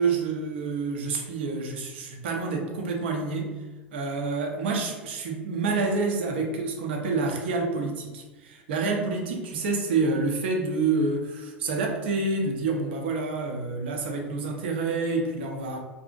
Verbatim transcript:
Je je suis, heu, je suis je suis pas loin d'être complètement aligné. Heu, moi, je je suis mal à l'aise avec ce qu'on appelle la realpolitik. La realpolitik, tu sais, c'est, heu, le fait de, heu, s'adapter, de dire: «Bon, bah, voilà, heu, là, ça va être nos intérêts et puis là, on va